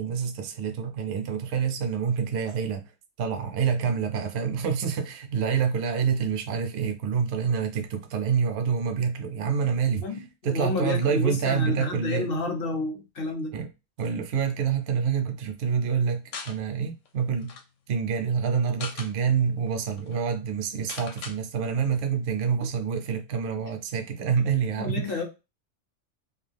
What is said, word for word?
الناس استسهلته. يعني انت متخيل لسه ان ممكن تلاقي عيله طالعه، عيله كامله بقى فاهم خلاص العيله كلها، عيله اللي مش عارف ايه، كلهم طالعين على تيك توك، طالعين يقعدوا وهما بياكلوا. يا عم انا مالي، تطلع وهم تقعد بياكلوا لايف وانت بص قاعد انا اتغدى ايه بتاكل. النهارده والكلام ده. ولا في وقت كده حتى انا فاكر كنت شفت له فيديو يقول لك انا ايه باكل بتنجان الغدا النهارده، بتنجان وبصل، ويقعد مس- يستعطف الناس. طب انا مال ما تاكل بتنجان وبصل واقفل الكاميرا واقعد ساكت، انا مالي يا عم. كلنا